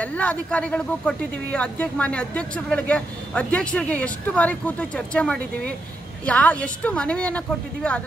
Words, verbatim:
ಎಲ್ಲ ಅಧಿಕಾರಿಗಳಿಗೂ ಕೊಟ್ಟಿದ್ದೀವಿ. ಅಧ್ಯಕ್ಷ ಮಾನ್ಯ ಅಧ್ಯಕ್ಷರುಗಳಿಗೆ ಅಧ್ಯಕ್ಷರಿಗೆ ಎಷ್ಟು ಬಾರಿ ಕೂತು ಚರ್ಚೆ ಮಾಡಿದ್ದೀವಿ, ಯಾ ಎಷ್ಟು ಮನವಿಯನ್ನು ಕೊಟ್ಟಿದ್ದೀವಿ.